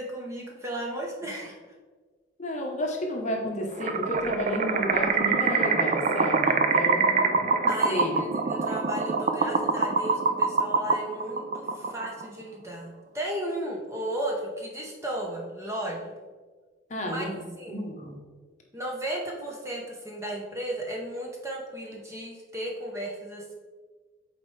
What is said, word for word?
comigo, pelo amor de Deus. Não, acho que não vai acontecer, porque eu trabalhei num lugar que não era legal, sabe. Então, não Ai, sei. no meu trabalho eu dou graças a Deus que o pessoal lá é muito fácil de lidar. Tem um ou outro que destoa, lógico, Ah, mas mas assim, hum. noventa por cento assim da empresa é muito tranquilo de ter conversas assim.